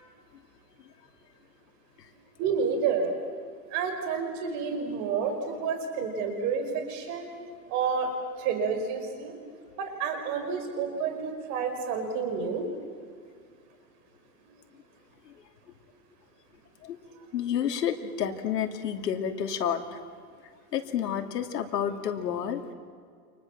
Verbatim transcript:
Me neither. I tend to lean more towards contemporary fiction or thrillers, you see, but I'm always open to trying something new. You should definitely give it a shot. It's not just about the war,